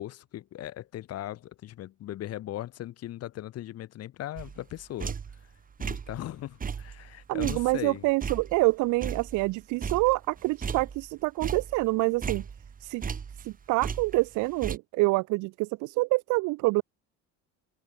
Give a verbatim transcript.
posto que é tentar atendimento pro bebê reborn, sendo que não tá tendo atendimento nem pra, pra pessoa. Então, eu Amigo, não mas eu sei. penso, eu também, assim, é difícil acreditar que isso tá acontecendo, mas assim, se, se tá acontecendo, eu acredito que essa pessoa deve ter algum problema.